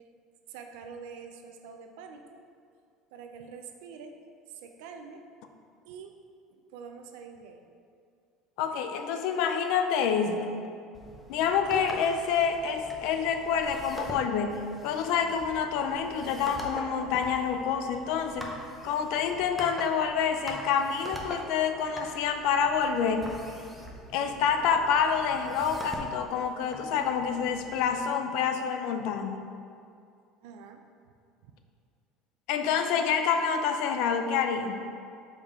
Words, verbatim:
sacarlo de su estado de pánico para que él respire, se calme y podamos salir de él. Ok, entonces imagínate esto. Digamos que ese es, él recuerde cómo volver, pero tú sabes que es una tormenta y ustedes estaban como en montañas rocosas. Entonces, cuando ustedes intentan devolverse, el camino que ustedes conocían para volver está tapado de rocas y todo, como que tú sabes, como que se desplazó un pedazo de montaña. Uh-huh. Entonces ya el camino está cerrado, ¿qué harían?